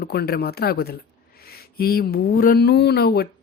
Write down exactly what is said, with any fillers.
ನೋಡಿಕೊಂಡ್ರೆ ಮಾತ್ರ ಆಗೋದಿಲ್ಲ. ಈ ಮೂರನ್ನೂ ನಾವು